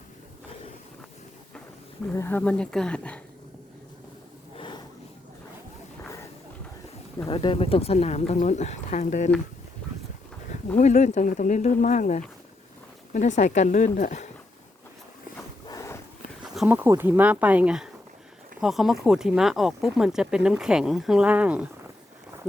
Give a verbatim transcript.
นะคะบรรยากาศเดี๋ยวเราเดินไปตรงสนามตรงนู้นทางเดินอุ้ยลื่นจังเลยตรงนี้ลื่นมากเลยไม่ได้ใส่กันลื่นด้วยเขามาขูดหิมะไปไงพอเขามาขูดหิมะออกปุ๊บมันจะเป็นน้ำแข็งข้างล่าง